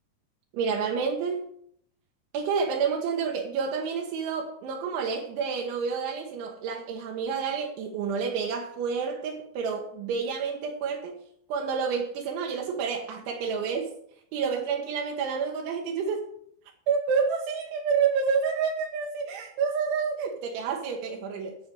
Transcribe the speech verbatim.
Mira, realmente es que depende de mucha gente porque yo también he sido, no como Alex, de novio de alguien, sino la es amiga de alguien y uno le pega fuerte, pero bellamente fuerte. Cuando lo ves, dices, no, yo la superé, hasta que lo ves y lo ves tranquilamente hablando con otra gente y tú dices, pero ¿cómo así? Que me reemplazaste rápido, pero sí, no sé, no sé". Te quedas así, ok, es horrible.